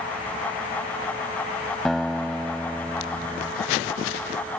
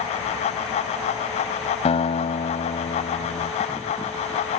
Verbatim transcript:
(no speech)